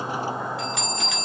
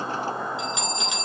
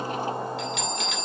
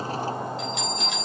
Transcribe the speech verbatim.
(no speech)